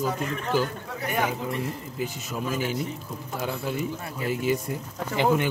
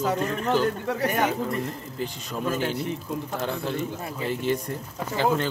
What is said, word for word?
অতিরিক্ত বেশি সময় নেয়নি, খুব তাড়াতাড়ি হয়ে গিয়েছে। এখন